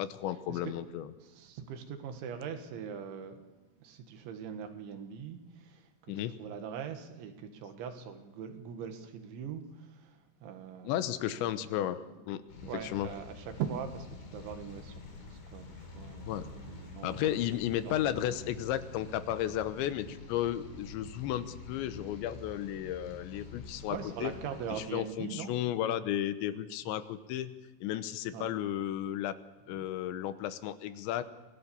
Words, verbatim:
pas trop un Ce que, problème non plus, hein. ce que je te conseillerais, c'est euh, si tu choisis un Airbnb, que tu Mhm. trouves l'adresse et que tu regardes sur Google Google Street View. euh, Ouais, c'est ce que je fais un petit peu, ouais. Mm, Ouais, effectivement. à, à chaque fois, parce que tu peux avoir des mauvaises surprises, quoi, des fois. Ouais. Euh, non, Après, ils, ils mettent pas non. l'adresse exacte tant que t'as pas réservé, mais tu peux, je zoome un petit peu et je regarde les, euh, les rues qui sont à Ouais, sur la côté carte de et je fais en Airbnb, non? fonction, voilà, des, des rues qui sont à côté et même si c'est pas Ouais. le, la, euh, l'emplacement exact,